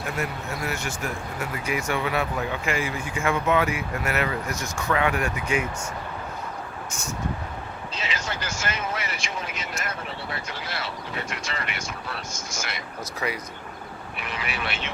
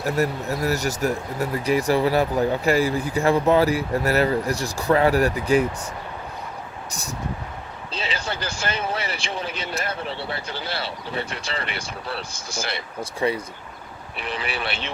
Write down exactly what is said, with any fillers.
And then and then it's just the and then the gates open up like, okay, you can have a body, and then every, it's just crowded at the gates. Yeah, it's like the same way that you want to get into heaven or go back to the now, go back to eternity. It's reversed. It's the same. That's crazy. You know what I mean? Like you.